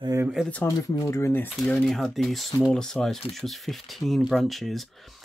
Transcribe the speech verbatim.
Um, at the time of me ordering this, they only had the smaller size, which was fifteen branches.